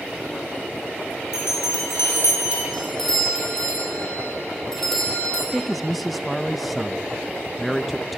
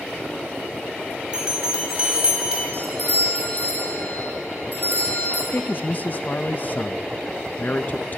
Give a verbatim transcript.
Dick is Missus Farley's son, married to